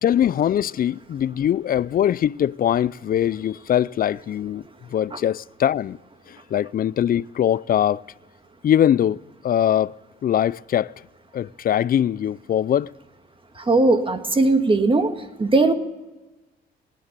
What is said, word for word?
Tell me honestly, did you ever hit a point where you felt like you were just done, like mentally clocked out, even though uh, life kept uh, dragging you forward? Oh, absolutely. You know, there